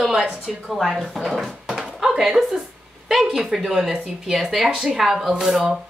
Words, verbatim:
So much to Kaleidoscope. Okay, this is, thank you for doing this, U P S. They actually have a little